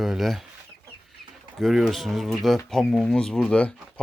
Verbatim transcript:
Böyle görüyorsunuz burada pamuğumuz burada.